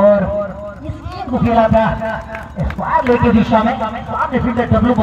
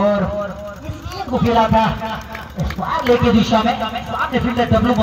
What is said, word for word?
और इसलिए खेला था स्क्वायर लेके दिशा में सामने फील्डर डब्लू